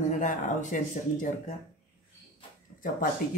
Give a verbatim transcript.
നിങ്ങളുടെ ആവശ്യാനുസരണം ചേർക്കുക. ചപ്പാത്തിക്ക്